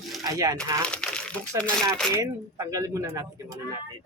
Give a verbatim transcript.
Ayan ha. Buksan na natin. Tanggalin muna natin yung ano natin.